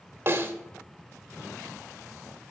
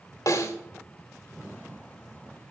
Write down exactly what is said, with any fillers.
(no speech)